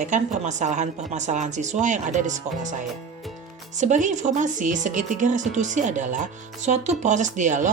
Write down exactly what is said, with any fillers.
permasalahan-permasalahan siswa yang ada di sekolah saya. Sebagai informasi, segitiga restitusi adalah suatu proses dialog